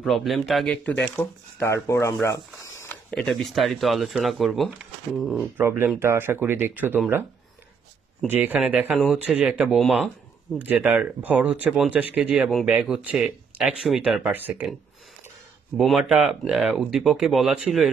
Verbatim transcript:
প্রবলেমটা আগে একটু দেখো, তারপর আমরা এটা বিস্তারিত আলোচনা করব। প্রবলেমটা আশা করি দেখছো তোমরা, যে এখানে দেখানো হচ্ছে যে একটা বোমা যেটার ভর হচ্ছে পঞ্চাশ কেজি এবং ব্যাগ হচ্ছে একশো মিটার পার সেকেন্ড। বোমাটা উদ্দীপকে বলা ছিল